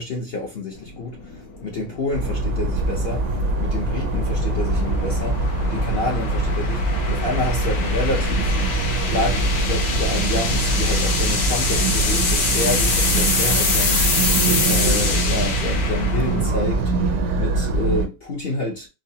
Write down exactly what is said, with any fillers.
verstehen sich ja offensichtlich gut. Mit den Polen versteht er sich besser, mit den Briten versteht er sich irgendwie besser, mit den Kanadiern versteht er sich. Auf einmal hast du halt einen relativ kleinen, für einen Young, die halt auch Donald Trump in Bewegung ist, der sich auf der Mehrheit seinen Willen zeigt, mit äh, Putin halt